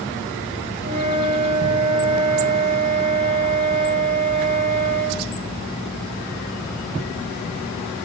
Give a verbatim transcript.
(no speech)